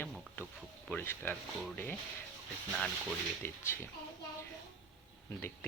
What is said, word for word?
মুখটুক পরিষ্কার করে স্নান করিয়ে দিচ্ছি। দেখতে